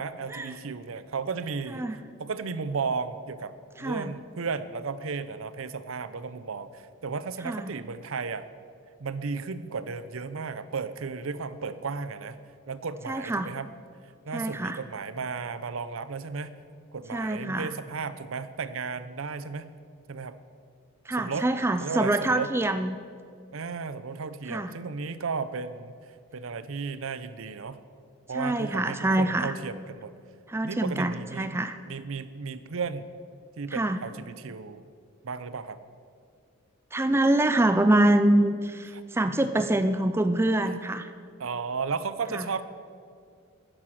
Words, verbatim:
แอล จี บี คิว เนี่ยเขาก็จะมีค่ะเขาก็จะมีมุมมองเกี่ยวกับคเรื่อง่ะเพื่อนแล้วก็เพศนะเนาะเพศสภาพแล้วก็มุมมองแต่ว่าทัศนคติค่ะเมืองไทยอ่ะมันดีขึ้นกว่าเดิมเยอะมากอ่ะเปิดคือด้วยความเปิดกว้างอ่ะนะแล้วกฎหมายถูใช่ค่ะกไหมครับล่าใช่ค่ะสุดมีกฎหมายมามารองรับแล้วใช่ไหมกฎหใช่มายเพค่ะศสภาพถูกไหมแต่งงานได้ใช่ไหมใช่ไหมครับสค่ะมรสใช่ค่ะเขาเรียกว่าสมรสเท่าอะไรสมรส เทียมอ่าสมรสเท่าเทียมค่ะซึ่งตรงนี้ก็เป็นเป็นอะไรที่น่ายินดีเนาะเพราะใช่ว่าก็ทำให้ทุกค่ะใช่ค่ะคนเท่าเทียมกันหมดเท่านี่เทียมกันปกติมีมีใช่ค่ะมีมีมีเพื่อนที่เป็น ค่ะ แอล จี บี ที บ้างหรือเปล่าครับทั้งนั้นเลยค่ะประมาณสามสิบเปอร์เซ็นต์ของกลุ่มเพื่อนค่ะอ๋อแล้วเขาก็จะชอบค่ะ